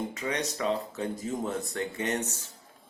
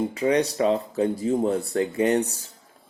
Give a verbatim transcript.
interest of consumers against